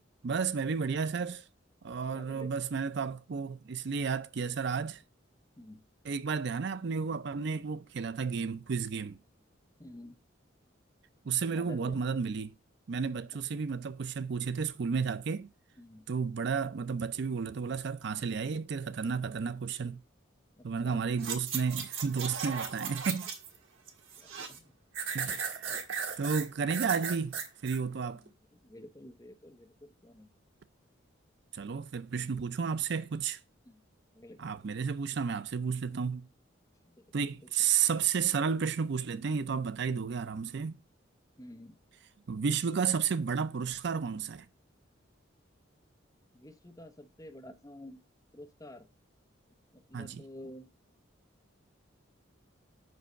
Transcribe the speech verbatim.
बस मैं भी बढ़िया सर। और बस मैंने तो आपको इसलिए याद किया सर आज। एक बार ध्यान है अपने को अपन ने एक वो खेला था गेम, क्विज गेम। हम्म, उससे मेरे को याद है बहुत सर। मदद मिली। मैंने बच्चों से भी मतलब क्वेश्चन पूछे थे स्कूल में जाके। हम्म, तो बड़ा मतलब बच्चे भी बोल रहे थे, बोला सर कहाँ से ले आए इतने खतरनाक खतरनाक क्वेश्चन। तो मैंने कहा अच्छा। हमारे एक दोस्त ने दोस्त ने बताए। तो करेंगे आज भी, फ्री हो तो आप। बिल्कुल बिल्कुल बिल्कुल, क्यों नहीं। चलो फिर प्रश्न पूछूं आपसे कुछ। बिल्कुल। आप मेरे से पूछना, मैं आपसे पूछ लेता हूँ। तो बिल्कुल एक पूछिए। सबसे सरल प्रश्न पूछ लेते हैं, ये तो आप बता ही दोगे आराम से। हम्म, विश्व का सबसे बड़ा पुरस्कार कौन सा है? विश्व का सबसे बड़ा अ, पुरस्कार हाँ मतलब जी।